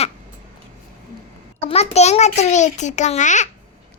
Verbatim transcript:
அம்மா தேங்காய் துருவி வச்சுருக்காங்க.